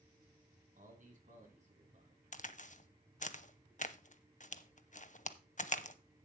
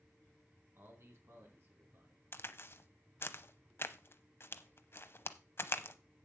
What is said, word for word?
All these qualities will be fine.